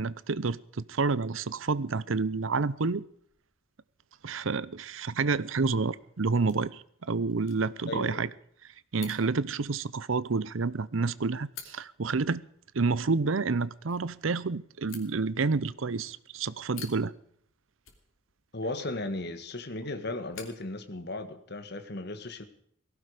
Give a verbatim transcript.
إنك تقدر تتفرج على الثقافات بتاعت العالم كله في في حاجة في حاجة صغيرة اللي هو الموبايل أو اللابتوب أو أي ايوه حاجة. يعني خلتك تشوف الثقافات والحاجات بتاعت الناس كلها، وخلتك المفروض بقى إنك تعرف تاخد ال- الجانب الكويس في الثقافات دي كلها. هو اصلا يعني السوشيال ميديا فعلا قربت الناس من بعض وبتاع، مش عارف إيه، من غير السوشيال